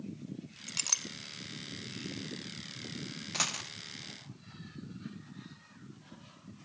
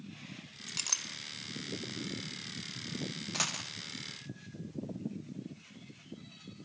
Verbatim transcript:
(no speech)